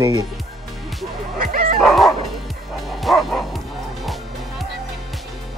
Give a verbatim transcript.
ये